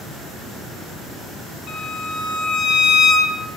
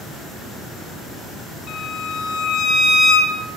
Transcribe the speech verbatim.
(no speech)